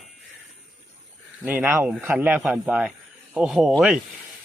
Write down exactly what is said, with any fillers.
นี่นะผมคันแรกผ่านไปโอ้โห